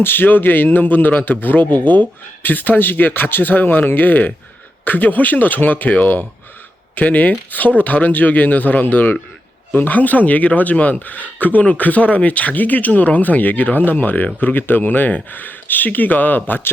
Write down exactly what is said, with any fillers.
지역에 있는 분들한테 물어보고 비슷한 시기에 같이 사용하는 게 그게 훨씬 더 정확해요. 괜히 서로 다른 지역에 있는 사람들은 항상 얘기를 하지만 그거는 그 사람이 자기 기준으로 항상 얘기를 한단 말이에요. 그렇기 때문에 시기가 맞지